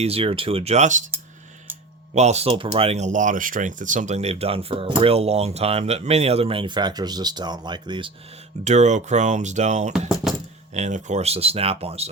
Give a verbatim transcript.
easier to adjust while still providing a lot of strength. It's something they've done for a real long time that many other manufacturers just don't, like these Durochromes don't, and of course the Snap-ons don't.